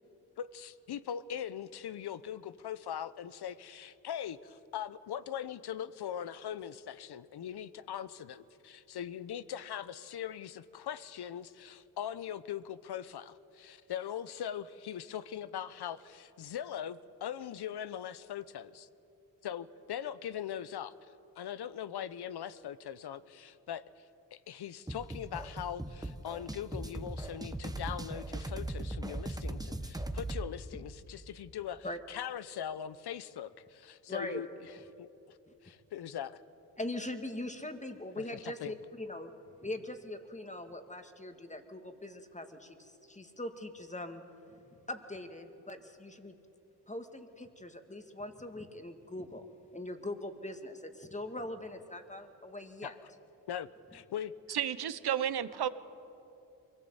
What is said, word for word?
puts people into your Google profile and say, hey, um, what do I need to look for on a home inspection? And you need to answer them. So you need to have a series of questions on your Google profile. There also, he was talking about how Zillow owns your M L S photos. So they're not giving those up. And I don't know why the M L S photos aren't, but he's talking about how on Google you also need to download your photos from your listings and put your listings, just if you do a right. carousel on Facebook. So right. Who's that? And you should be, you should be, well, we had Jesse Aquino, we had Jesse Aquino what, last year do that Google business class, and she, she still teaches them um, updated, but you should be posting pictures at least once a week in Google, in your Google business. It's still relevant, it's not gone away yet. No. We, so you just go in and post